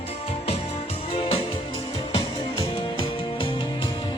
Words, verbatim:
(no speech)